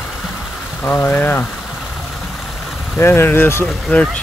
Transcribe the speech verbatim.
Oh yeah. Yeah, there's they're